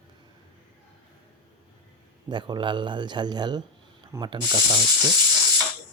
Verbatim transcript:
দেখো লাল লাল ঝাল ঝাল মাটন কষা হচ্ছে।